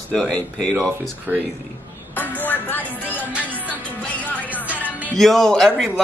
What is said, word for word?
still ain't paid off is crazy. Yo, every